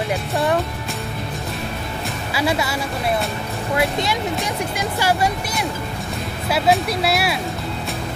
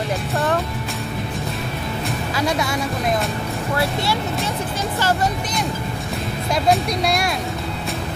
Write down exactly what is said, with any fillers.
So, ano daanan ko na yun? fourteen, fifteen, sixteen, seventeen. seventeen na yan.